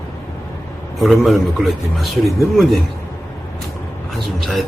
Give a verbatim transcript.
오랜만에 먹고 있더니 맛술이 너무 되네. 한숨 자야